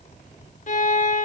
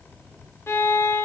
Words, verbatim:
(no speech)